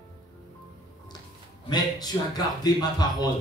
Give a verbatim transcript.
Mais tu as gardé ma parole.